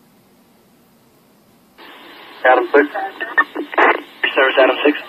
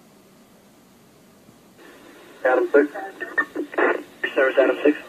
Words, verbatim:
Adam six. Service Adam six.